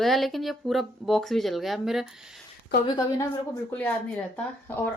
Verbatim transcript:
गया, लेकिन ये पूरा बॉक्स भी जल गया। मेरे कभी कभी ना मेरे को बिल्कुल याद नहीं रहता, और